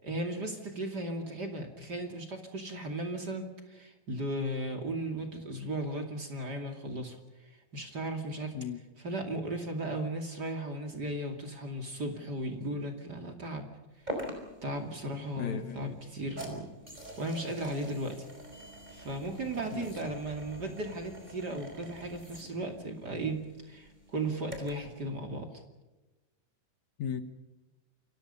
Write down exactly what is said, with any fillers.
هي مش بس تكلفة، هي متعبة. تخيل انت مش هتعرف تخش الحمام مثلا ل- قول لمدة أسبوع لغاية مثلا العيال ما يخلصوا. مش هتعرف، مش عارف. مم. فلا، مقرفة بقى، وناس رايحة وناس جاية، وتصحى من الصبح ويجولك. لا لا، تعب. تعب بصراحة، ايوه تعب ايوه. كتير و... وأنا مش قادر عليه دلوقتي. فممكن بعدين بقى، لما لما أبدل حاجات كتيرة أو كذا حاجة في نفس الوقت، يبقى إيه، كله في وقت واحد كده مع بعض. مم.